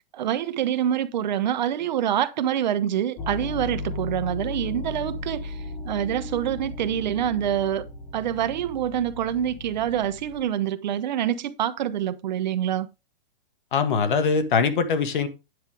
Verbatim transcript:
வயிறு தெரியிற மாரி போடுறாங்க. அதிலேயும் ஒரு ஆர்ட் மாரி வரைஞ்சு, அதையும் வேற எடுத்து போடுறாங்க. அதெல்லாம் எந்த அளவுக்கு அ இதெல்லாம் சொல்றதுன்னே தெரியல. ஏன்னா, அந்த அத வரையும்போது அந்த குழந்தைக்கு ஏதாவது அசைவுகள் வந்திருக்கலாம். இதெல்லாம் நெனச்சே பார்க்கறது இல்ல போல இல்லைங்களா? ஆமா. அதாவது தனிப்பட்ட விஷயம்